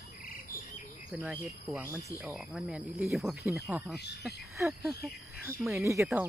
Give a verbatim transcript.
เพิ่นว่าเฮ็ดปวงมันสิออกมันแม่นอีหลีบ่พี่น้องมื้อนี้ก็ต้อง